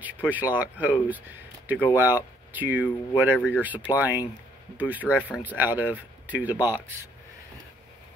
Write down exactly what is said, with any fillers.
push lock hose to go out to whatever you're supplying boost reference out of to the box.